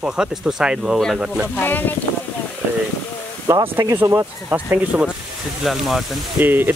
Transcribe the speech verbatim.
वखत त्यस्तो सायद भयो होला घटना ए ल हस् thank you so much has thank you so much सिद्धलाल Maharjan A